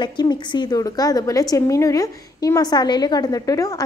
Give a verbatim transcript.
ഇളക്കി മിക്സ് ചെയ്ത് കൊടുക്കുക. അതുപോലെ ചെമ്മീൻ ഒരു ഈ മസാലയിൽ കടന്നിട്ടൊരു